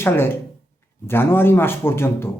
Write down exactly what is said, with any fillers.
সালের জানুয়ারি মাস পর্যন্ত